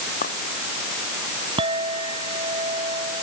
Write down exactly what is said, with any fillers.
(no speech)